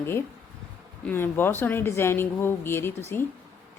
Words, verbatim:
ਬਹੁਤ ਸੋਹਣੀ ਡਿਜ਼ਾਈਨਿੰਗ ਹੋਊਗੀ ਇਹਦੀ, ਤੁਸੀਂ